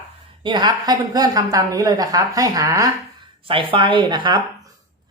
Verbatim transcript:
นี่นะครับให้เพื่อนๆทำตามนี้เลยนะครับให้หาสายไฟนะครับ